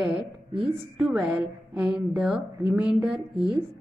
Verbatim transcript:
that is twelve and the remainder is